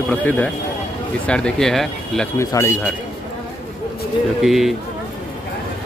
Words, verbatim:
प्रसिद्ध है। इस साइड देखिए है लक्ष्मी साड़ी घर, जो कि